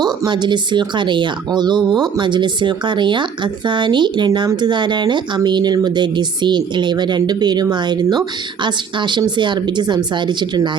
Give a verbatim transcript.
മജ്ലിസുൽ ഖറിയ ഉളൂ മജ്ലിസുൽ ഖറിയ അസാനി രണ്ടാമത്തേതാരാണ് അമീനുൽ മുദരിസീൻ അല്ലെ ഇവ രണ്ടു പേരുമായിരുന്നു ആശംസ അർപ്പിച്ച് സംസാരിച്ചിട്ടുണ്ടായിരുന്നു.